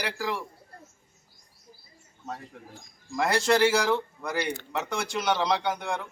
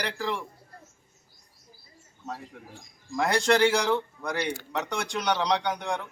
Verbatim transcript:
Director Maheshwari గారు, వారి భర్త వచ్చి ఉన్నారు రమాకాంత్ గారు.